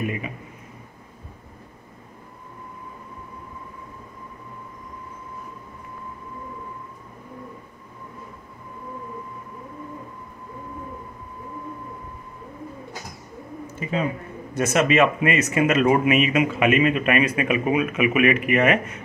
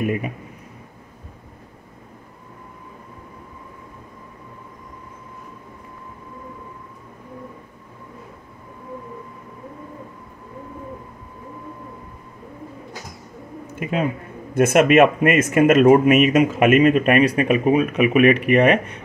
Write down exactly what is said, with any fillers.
मिलेगा। ठीक है, जैसा अभी आपने इसके अंदर लोड नहीं एकदम खाली में, तो टाइम इसने कैलकुलेट किया है